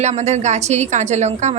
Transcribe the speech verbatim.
আমাদের গাছেরই কাঁচা লঙ্কা।